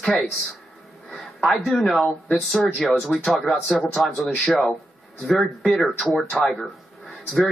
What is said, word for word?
case, I do know that Sergio, as we've talked about several times on the show, is very bitter toward Tiger. It's very